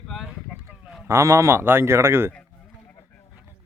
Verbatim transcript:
ஆமாம் ஆமாம், அதான் இங்கே கிடக்குது.